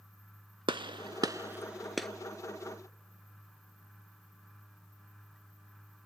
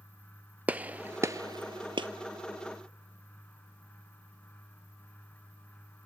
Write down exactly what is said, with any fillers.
(no speech)